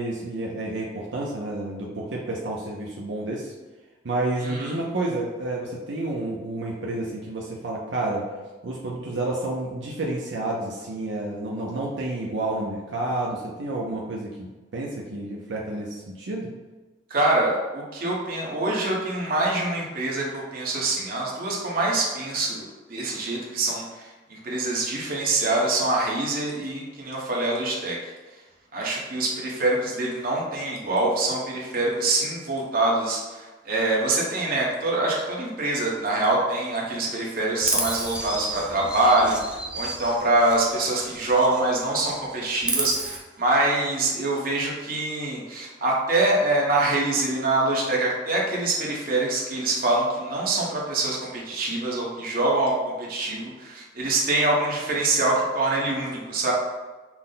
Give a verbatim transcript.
E é é a importância, né, do porquê prestar um serviço bom desse. Mas me diz uma coisa, eh, você tem um uma empresa, assim, que você fala: "Cara, os produtos dela são diferenciados, assim, eh, não não não tem igual no mercado". Você tem alguma coisa que pensa que flerta nesse sentido? Cara, o que eu pen hoje eu tenho mais de uma empresa que eu penso assim, as duas que eu mais penso desse jeito, que são empresas diferenciadas, são a Razer e, que nem eu falei, a Logitech. Acho que os periféricos dele não têm igual, são periféricos sim voltados. Eh, você tem, né? Toda, acho que toda empresa, na real, tem aqueles periféricos que são mais voltados para trabalho, ou então para as pessoas que jogam, mas não são competitivas. Mas eu vejo que até eh, na Razer e na Logitech, até aqueles periféricos que eles falam que não são para pessoas competitivas ou que jogam algo competitivo, eles têm algum diferencial que torna ele único, sabe?